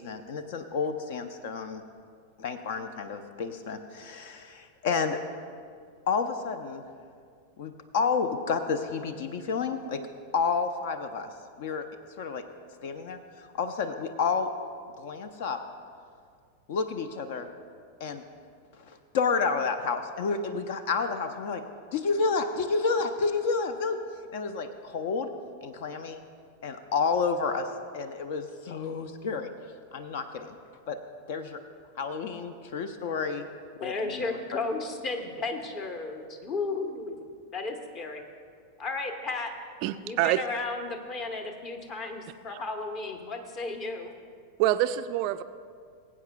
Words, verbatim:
And it's an old sandstone bank barn kind of basement. And all of a sudden, we've all got this heebie-jeebie feeling, like all five of us. We were sort of like standing there. All of a sudden, we all glance up, look at each other, and dart out of that house. And we, were, and we got out of the house, and we were like, did you feel that? Did you feel that? Did you feel that? Feel that? And it was like cold and clammy and all over us, and it was so scary. I'm not kidding. But there's your Halloween true story. There's your ghost adventures. Woo, that is scary. All right, Pat, you've been right. around the planet a few times for Halloween. What say you? Well, this is more of a